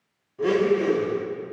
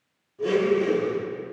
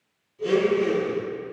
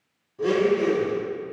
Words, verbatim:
(no speech)